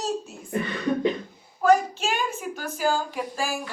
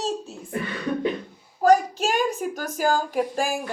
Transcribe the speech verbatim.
Cualquier situación que tenga